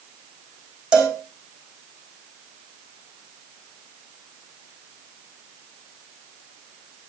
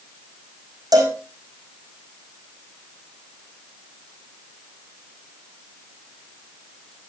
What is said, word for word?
(no speech)